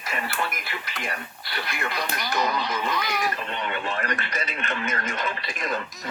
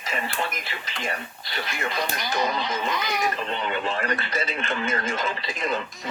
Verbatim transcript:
ten twenty-two p m Severe thunderstorms were located along a line extending from near New Hope to Elam.